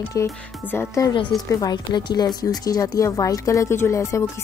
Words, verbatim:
कि ज़्यादातर ड्रेसेस पे वाइट कलर की लेस यूज़ की जाती है। वाइट कलर की जो लेस है वो